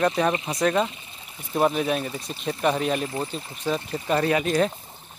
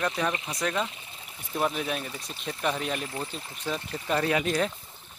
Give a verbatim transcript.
तो यहाँ पे फंसेगा, उसके बाद ले जाएंगे। देखिए खेत का हरियाली, बहुत ही खूबसूरत खेत का हरियाली है।